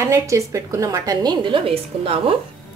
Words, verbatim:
Marinate చేసి పెట్టుకున్న mutton ని ఇందులో వేసుకుందాము.